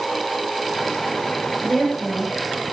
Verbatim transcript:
Therefore,